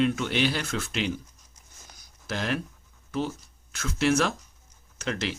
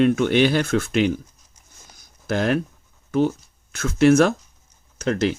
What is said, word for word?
into ए है fifteen, ten to fifteen ज़ा thirty,